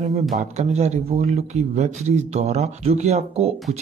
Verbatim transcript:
मैं बात करने जा रही हूँ वो लोग की वेब सीरीज दौरा, जो कि आपको कुछ